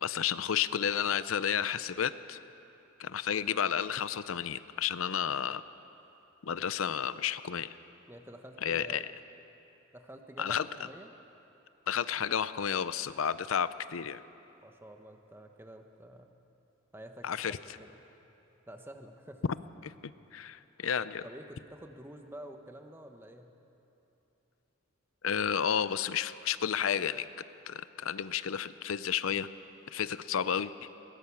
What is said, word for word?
بس عشان اخش الكليه اللي انا عايزها اللي هي حاسبات كان محتاج اجيب على الاقل خمسة وثمانين عشان انا مدرسه مش حكوميه. يعني انت دخلت هي دخلت انا جامعة دخلت حكومية؟ دخلت حاجه حكوميه اه بس بعد تعب كتير يعني. ما شاء الله، انت كده انت حياتك سهلة عافرت. كده. لا سهلة. يعني طب ايه، كنت بتاخد دروس بقى والكلام ده ولا ايه؟ اه آه، بس مش مش كل حاجه يعني. كانت كان عندي مشكله في الفيزياء شويه. الفيزياء كانت صعبه قوي.